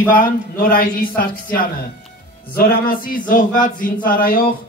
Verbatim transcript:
Իվան Նորայրի Սարգսյանը, Զորամասի զոհված զինծառայող